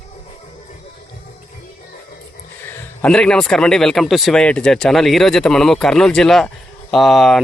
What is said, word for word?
అందరికీ నమస్కారం అండి. Welcome to Shivayya to Z channel. ఈరోజు అయితే మనము కర్నూలు జిల్లా